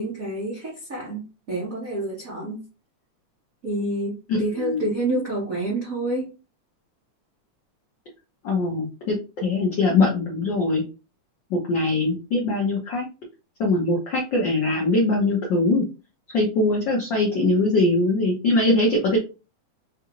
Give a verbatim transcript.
những cái khách sạn để em có thể lựa chọn. Thì Ừ. tùy theo tùy theo nhu cầu của em thôi. Ồ, thế, thế hèn chi là bận lắm rồi. Một ngày biết bao nhiêu khách, xong rồi một khách cứ để làm biết bao nhiêu thứ. Xoay cua chắc là xoay chị nhớ cái gì cái gì. Nhưng mà như thế chị có thể